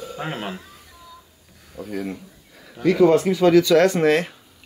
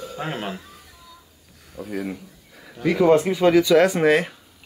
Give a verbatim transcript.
Danke, Mann. Auf jeden. Rico, was gibt's bei dir zu essen, ey?